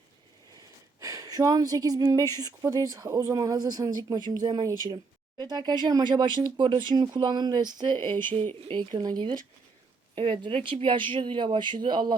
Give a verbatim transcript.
Şu an sekiz bin beş yüz kupadayız. O zaman hazırsanız ilk maçımıza hemen geçelim. Evet arkadaşlar, maça başladık. Bu arada şimdi kullandığım deste e, şey ekrana gelir. Evet, rakip yaşlıca ile başladı. Allah